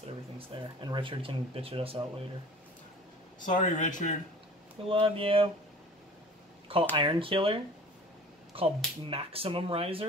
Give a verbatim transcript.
But everything's there. And Richard can bitch at us out later. Sorry, Richard. I love you. Call Iron Killer. Call Maximum Riser.